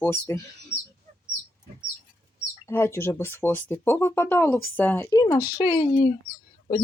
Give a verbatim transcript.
хвости. Геть уже без хвости. Повипадало все. І на шиї.